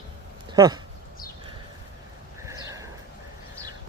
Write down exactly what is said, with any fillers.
Huh.